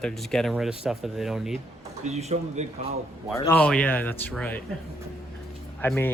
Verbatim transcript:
They're just getting rid of stuff that they don't need. Did you show them the big pile of wires? Oh, yeah, that's right. I mean...